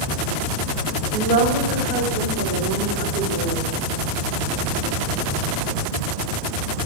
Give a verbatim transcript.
Love